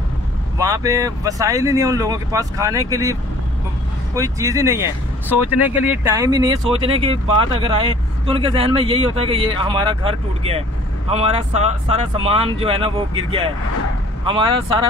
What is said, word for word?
वहाँ पे वसाइल ही नहीं है उन लोगों के पास, खाने के लिए कोई चीज़ ही नहीं है, सोचने के लिए टाइम ही नहीं है। सोचने की बात अगर आए तो उनके जहन में यही होता है कि ये हमारा घर टूट गया है, हमारा सा, सारा सामान जो है ना वो गिर गया है, हमारा सारा